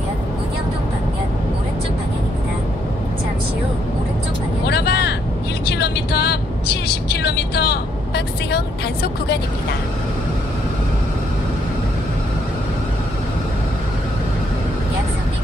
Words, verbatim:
문영동 방면 오른쪽 방향입니다. 잠시 후 오른쪽 방향. 오라바 일 킬로미터 앞 칠십 킬로미터. 박스형 단속 구간입니다.